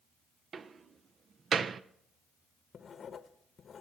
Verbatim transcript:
(no speech)